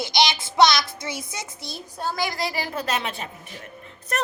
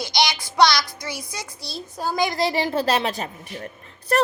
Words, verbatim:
Xbox three sixty, so maybe they didn't put that much effort into it.